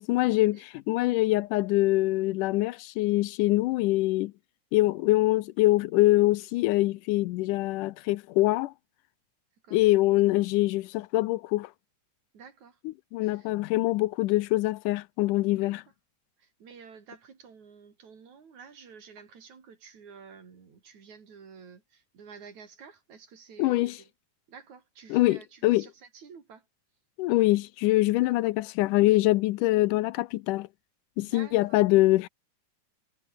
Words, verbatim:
Moi, j'ai moi, il y a pas de la mer chez chez nous et et on et on et au et aussi, heu, il fait déjà très froid D'accord. et on j'ai je sors pas beaucoup. D'accord. On n'a pas vraiment beaucoup de choses à faire pendant l'hiver. D'accord. Mais euh, d'après ton, ton nom, là, je- j'ai l'impression que tu, euh, tu viens de, de Madagascar. Est-ce que c'est... Oui, D'accord. Tu vis, oui, euh, tu vis oui, sur cette île ou pas? oui, je je viens de Madagascar et j'habite, heu, dans la capitale. Ici, il y a pas D'accord. de